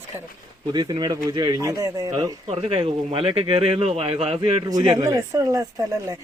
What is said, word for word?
പുതിയ സിനിമയുടെ പൂജ കഴിഞ്ഞു. അത് കുറച്ച് മലയൊക്കെ കയറിയല്ലോ, സാഹസികമായിട്ട് പൂജ. രസമുള്ള സ്ഥലല്ലേ.